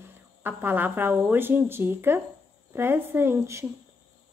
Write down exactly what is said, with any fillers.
A palavra hoje indica presente.